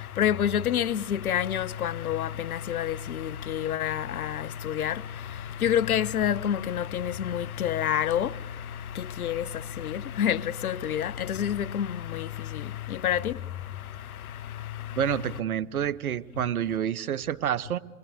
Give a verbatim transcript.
Porque pues yo tenía diecisiete años cuando apenas iba a decidir que iba a estudiar. Yo creo que a esa edad como que no tienes muy claro qué quieres hacer el resto de tu vida. Entonces fue como muy difícil. ¿Y para ti? Bueno, te comento de que cuando yo hice ese paso,